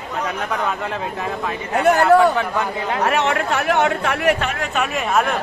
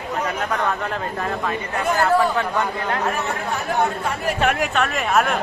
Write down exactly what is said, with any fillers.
मग त्यांना पण वाजवायला भेटायला पाहिजे, त्यामुळे आपण पण बंद केला. अरे ऑर्डर चालू आहे, ऑर्डर चालू आहे, चालू आहे, चालू आहे. आलं.